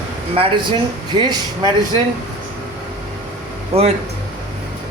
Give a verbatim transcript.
medicine, fish medicine with